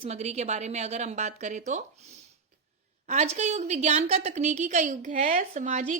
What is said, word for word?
सामग्री के बारे में अगर हम बात करें तो आज का युग विज्ञान का, तकनीकी का युग है। सामाजिक